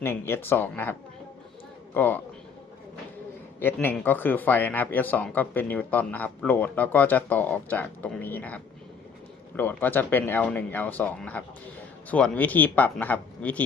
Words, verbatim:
หนึ่ง เอส สอง นะครับก็ เอส หนึ่ง ก็คือไฟนะครับ เอส สอง ก็เป็นนิวตันนะครับโหลดแล้วก็จะต่อออกจากตรงนี้นะครับโหลดก็จะเป็น แอล หนึ่ง แอล สอง นะครับส่วนวิธีปรับนะครับวิธี